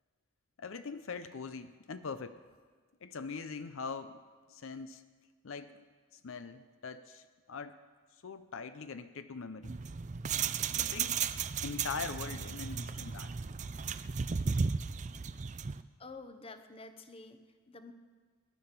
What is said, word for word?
Everything felt cozy and perfect. It's amazing how sense like smell, touch are so tightly connected to memory. It brings entire world in an instant back. Oh, definitely. The